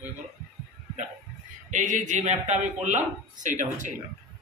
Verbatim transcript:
হয়ে গেল। দেখো এই যে যে ম্যাপটা আমি করলাম সেইটা হচ্ছে এই ম্যাপটা।